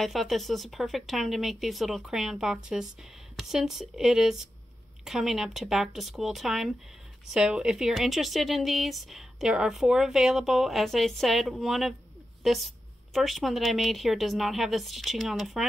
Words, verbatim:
I thought this was a perfect time to make these little crayon boxes since it is coming up to back to school time. So if you're interested in these, there are four available. As I said, one of this first one that I made here does not have the stitching on the front.